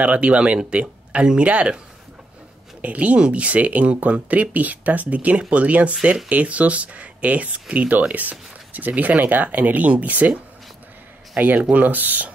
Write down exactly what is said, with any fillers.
narrativamente. Al mirar el índice encontré pistas de quiénes podrían ser esos escritores. Si se fijan acá en el índice, hay algunos